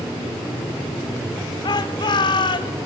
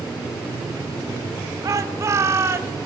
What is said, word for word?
Run, man!